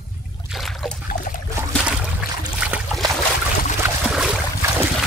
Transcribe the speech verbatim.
(no speech)